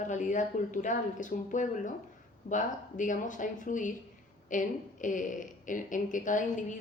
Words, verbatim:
La realidad cultural, que es un pueblo, va, digamos, a influir en, eh, en, en que cada individuo